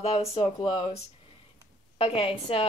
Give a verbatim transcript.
That was so close. Okay, so